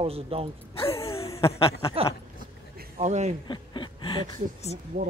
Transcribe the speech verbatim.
I was a donkey. I mean, that's just what